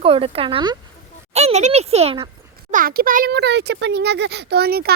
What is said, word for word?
കൊടുക്കണം, എന്നിട്ട് മിക്സ് ചെയ്യണം. ബാക്കി പാലും കൂടെ ഒഴിച്ചപ്പോൾ നിങ്ങൾക്ക് തോന്നി